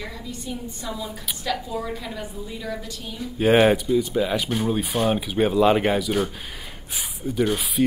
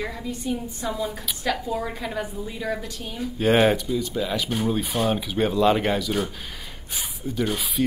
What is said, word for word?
Have you seen someone step forward kind of as the leader of the team? Yeah, it's, it's, been, it's been really fun because we have a lot of guys that are that are